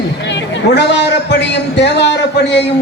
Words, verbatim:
உழவாரப்பணியும் தேவாரப்பணியையும்